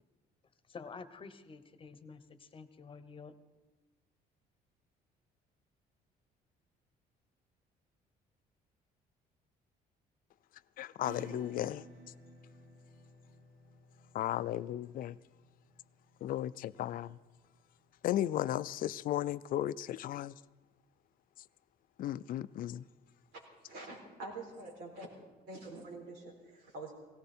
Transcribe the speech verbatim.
So I appreciate today's message. Thank you. I'll yield. Hallelujah. Hallelujah. Glory to God. Anyone else this morning? Glory to God. Mm-mm-mm. I just want to jump in. Thank you, good morning, Bishop. I was